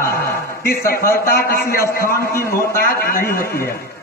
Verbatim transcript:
कि सफलता किसी स्थान की मोहताज नहीं होती है।